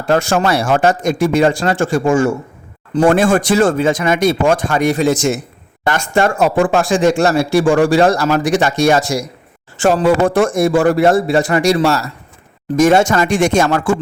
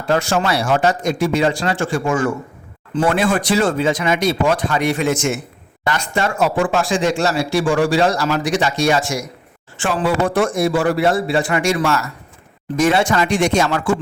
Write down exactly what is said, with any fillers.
হাঁটার সময় হঠাৎ একটি বিড়ালছানা চোখে পড়ল। মনে হচ্ছিল বিড়ালছানাটি পথ হারিয়ে ফেলেছে। রাস্তার অপর পাশে দেখলাম একটি বড় বিড়াল আমার দিকে তাকিয়ে আছে। সম্ভবত এই বড় বিড়াল বিড়ালছানাটির মা। বিড়ালছানাটি দেখে আমার খুব